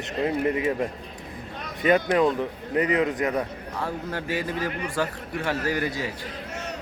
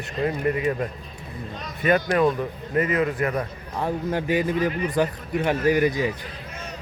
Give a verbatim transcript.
Koyun biri gebe. Fiyat ne oldu? Ne diyoruz ya da? Abi bunlar değerini bile bulursak bir halde vereceğiz.